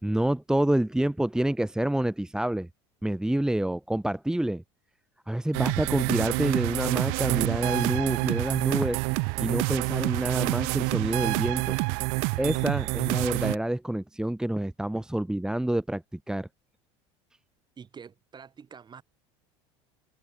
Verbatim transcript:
No todo el tiempo tiene que ser monetizable, medible o compartible. A veces basta con tirarte de una hamaca, mirar al nu- mirar las nubes y no pensar en nada más que el sonido del viento. Esa es la verdadera desconexión que nos estamos olvidando de practicar. ¿Y qué práctica más